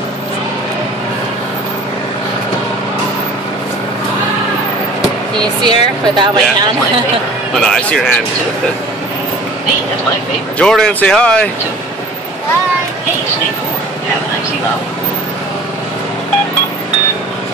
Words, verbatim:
Can you see her without my yeah. hand? Oh no, I see your hand. Me, that's my favorite. Jordan, say hi. Hi. Hey, stay cool. Have a nice evening.